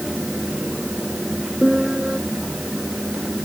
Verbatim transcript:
(no speech)